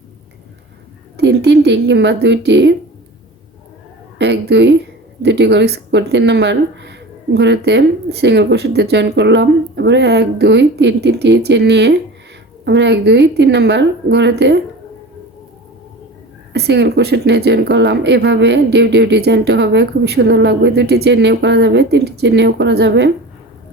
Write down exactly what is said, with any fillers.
তিন তিনটি কিংবা দুইটি এক দুই দুটি করে স্কিপ করে তিন নম্বর ঘরেতে সিঙ্গেল ক্রোশেট দিয়ে জয়েন করলাম। এবারে এক দুই তিন তিনটি চেন নিয়ে আমরা এক দুই তিন নম্বর ঘরেতে সিঙ্গেল ক্রোশেট নিয়ে জয়েন করলাম। এভাবে ডিউ ডিউ ডিজাইনটা হবে, খুব সুন্দর লাগবে। দুটি চেন নিয়েও করা যাবে, তিনটি চেন নিয়েও করা যাবে।